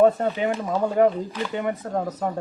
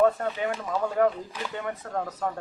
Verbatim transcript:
కావాల్సిన పేమెంట్లు మామూలుగా వీక్లీ పేమెంట్స్ నడుస్తూ ఉంటాయి.